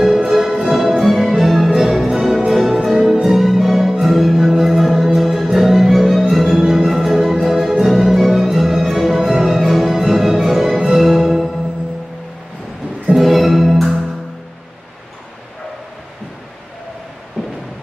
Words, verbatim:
(no speech)